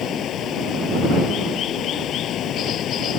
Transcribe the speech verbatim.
(no speech)